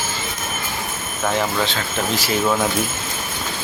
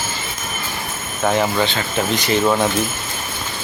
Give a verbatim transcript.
তাই আমরা সাতটা বিশেই রওনা দিই।